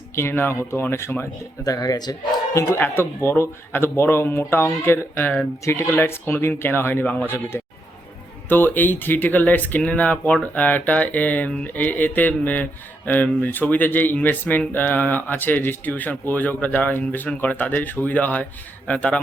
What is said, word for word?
কিনে নেওয়া হতো অনেক সময় দেখা গেছে, কিন্তু এত বড় এত বড় মোটা অঙ্কের থিয়েটিক্যাল রাইটস কোনোদিন কেনা হয়নি বাংলা ছবিতে। তো এই থিয়েটিক্যাল রাইটস কিনে নেওয়ার পর একটা এতে ছবিতে যে ইনভেস্টমেন্ট আছে, ডিস্ট্রিবিউশন প্রযোজকরা যারা ইনভেস্টমেন্ট করে তাদের সুবিধা হয়, তারা